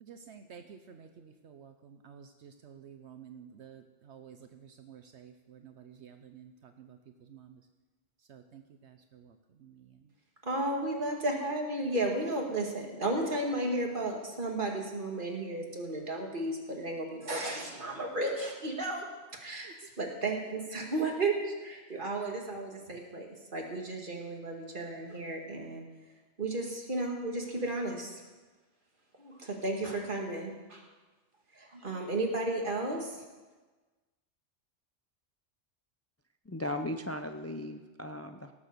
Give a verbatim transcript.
Just saying thank you for making me feel welcome. I was just totally roaming the hallways looking for somewhere safe where nobody's yelling and talking about people's mamas. So thank you guys for welcoming me in. Oh, we love to have you. Yeah, we don't listen. The only time you might hear about somebody's mama in here is during the don't be's, but it ain't gonna be somebody's mama really, you know? But thank you so much. You're always, it's always a safe place. Like, we just genuinely love each other in here, and we just, you know, we just keep it honest. So thank you for coming. Um, anybody else? Don't be trying to leave um, the